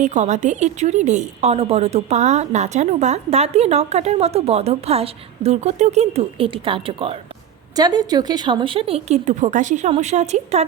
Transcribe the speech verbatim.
কমাতে এর জুড়ি নেই। অনবরত পা নাচানো বা দাঁত দিয়ে নখ কাটার মতো বদভ্যাস দূর করতেও কিন্তু এটি কার্যকর। যাদের চোখে সমস্যা নেই কিন্তু ফোকাসে সমস্যা আছে তাদের